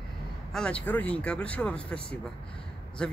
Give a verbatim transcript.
Аллочка, родненькая, большое вам спасибо.